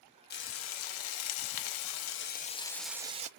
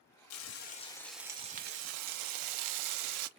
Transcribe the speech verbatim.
(no speech)